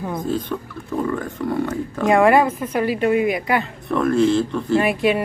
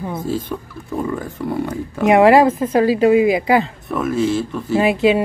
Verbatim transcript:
Sí, solo todo eso, mamita. ¿Y ahora usted solito vive acá? Solito, sí. No hay quien